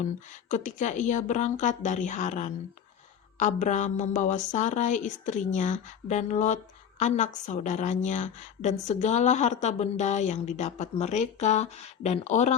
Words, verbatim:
ketika ia berangkat dari Haran. Abram membawa Sarai istrinya dan Lot anak saudaranya dan segala harta benda yang didapat mereka dan orang